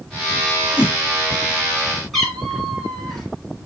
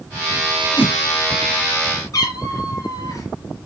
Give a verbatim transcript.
(no speech)